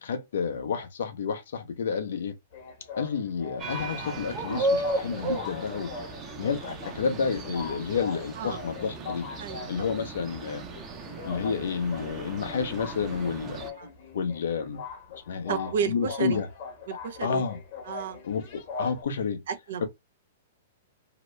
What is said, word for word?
خدت واحد صاحبي واحد صاحبي كده قال لي إيه، قال لي: "أنا عاوز آكل أكل مصري." أنا بيتزا بقى و وممكن أكلات بقى ال اللي هي ال الفخمة الضخمة دي، اللي هو مثلًا اللي هي إيه، ال المحاشي مثلًا وال وال اسمها طب إيه، والكشري، الملوخية والكشري، آه، آه. وف آه الكشري. أكلة